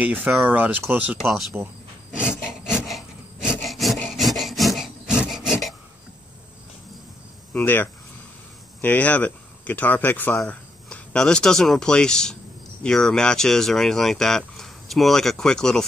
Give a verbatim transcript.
Get your ferro rod as close as possible. And there. There you have it. Guitar pick fire. Now this doesn't replace your matches or anything like that. It's more like a quick little